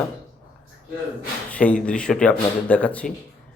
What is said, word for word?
সেই দৃশ্যটি আপনাদের দেখাচ্ছি।